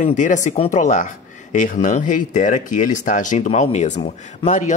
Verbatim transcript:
aprender a se controlar. Hernan reitera que ele está agindo mal mesmo. Mariana